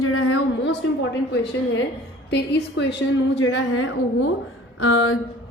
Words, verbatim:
ਜਿਹੜਾ ਹੈ ਉਹ ਮੋਸਟ ਇੰਪੋਰਟੈਂਟ ਕੁਐਸਚਨ ਹੈ ਤੇ ਇਸ ਕੁਐਸਚਨ ਨੂੰ ਜਿਹੜਾ ਹੈ ਉਹ